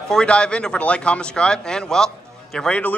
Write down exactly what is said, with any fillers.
Before we dive in, don't forget to like, comment, subscribe, and well, get ready to lose.